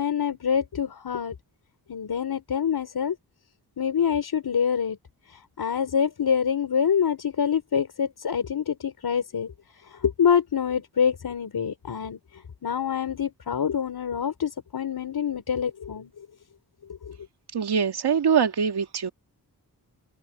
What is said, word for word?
and I breathe too hard. And then I tell myself maybe I should layer it, as if layering will magically fix its identity crisis. But no, it breaks anyway, and now I am the proud owner of disappointment in metallic form. Yes, I do agree with you.